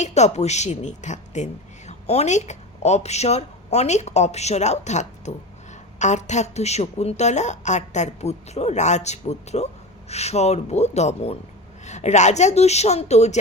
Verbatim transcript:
তপস্বিনী থাকতেন, অনেক অপ্সর অনেক অপ্সরাও থাকতো। আর থাকতো শকুন্তলা আর তার পুত্র রাজপুত্র সর্বদমন। রাজা দুষ্যন্ত